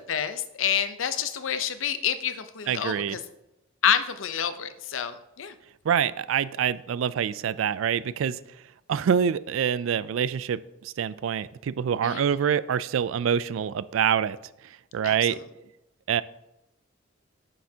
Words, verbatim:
best, and that's just the way it should be if you're completely over it, Agreed. 'cause I'm completely over it, so, yeah. Right. I I I love how you said that, right? Because only in the relationship standpoint, the people who aren't Mhm. over it are still emotional about it, right? Absolutely. Uh